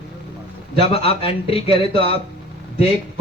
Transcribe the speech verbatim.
जब आप एंट्री करें तो आप देख